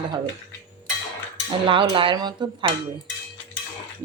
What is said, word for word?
হবে, লাউ লাউয়ের মতো থাকবে।